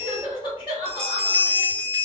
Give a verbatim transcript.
Oh god.